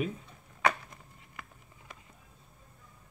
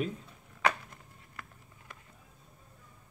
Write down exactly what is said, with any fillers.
Okay.